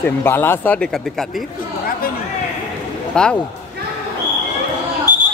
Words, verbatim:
Cembalasa dekat-dekat itu. Tahu.